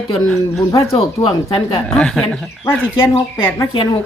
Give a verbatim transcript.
จนบุญพระโศกท่วงฉันก็เขียนว่าสิเขียนหกแปดมาเขียนหก